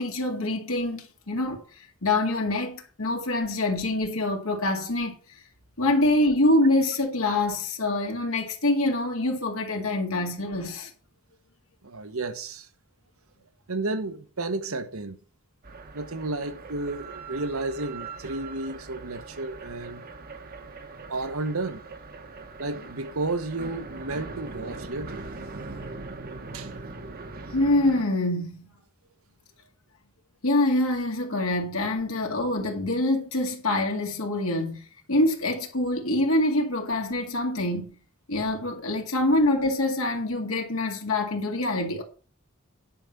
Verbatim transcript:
Teach your breathing, you know, down your neck. No friends judging if you procrastinate. One day you miss a class, uh, you know, next thing you know, you forget the entire syllabus. Uh, yes. And then panic set in. Nothing like uh, realizing three weeks of lecture and are undone. Like because you meant to watch later. Hmm. Yeah, yeah, you're so correct. And uh, oh, the guilt spiral is so real. In sc- at school, even if you procrastinate something, yeah, pro- like someone notices and you get nudged back into reality.